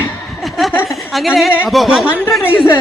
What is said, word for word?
അങ്ങനെ hundred days